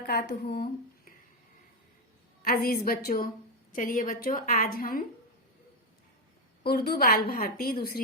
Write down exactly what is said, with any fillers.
वबरकातुहू। अजीज बच्चों, चलिए बच्चों आज हम उर्दू बाल भारती दूसरी